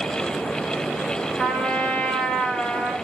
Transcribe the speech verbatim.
(no speech)